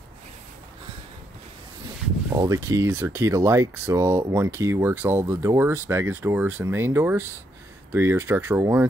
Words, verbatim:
All the keys are keyed alike, so all, one key works all the doors, baggage doors and main doors. Three-year structural warranty.